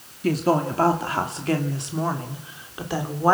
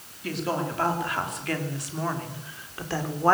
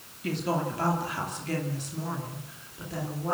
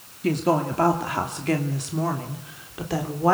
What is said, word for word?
She's going about the house again this morning, but that white